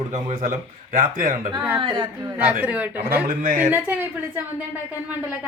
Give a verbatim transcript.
കൊടുക്കാൻ പോയ സ്ഥലം രാത്രിയാണ് കണ്ടത്. അപ്പൊ നമ്മൾ ഇന്ന്